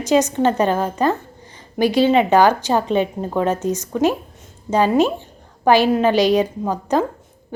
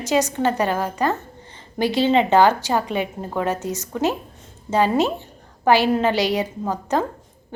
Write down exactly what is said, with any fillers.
చేసుకున్న తర్వాత మిగిలిన డార్క్ చాక్లెట్ని కూడా తీసుకుని దాన్ని పైన లేయర్ మొత్తం